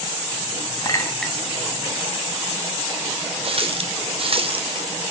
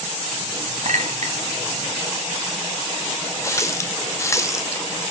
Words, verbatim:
(no speech)